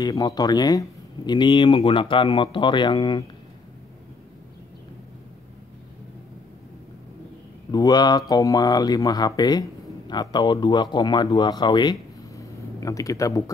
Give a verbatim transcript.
Motornya ini menggunakan motor yang dua koma lima H P atau dua koma dua kilowatt. Nanti kita buka